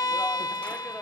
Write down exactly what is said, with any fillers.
Bra.